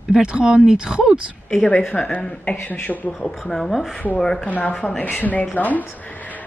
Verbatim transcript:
werd gewoon niet goed. Ik heb even een Action Shoplog opgenomen voor het kanaal van Action Nederland.